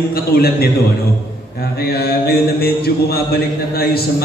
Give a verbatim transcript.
katulad nito, ano? Uh, kaya ngayon na medyo bumabalik na tayo sa